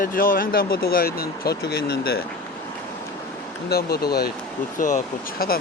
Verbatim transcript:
저 횡단보도가 있는 저쪽에 있는데 횡단보도가 없어갖고 차가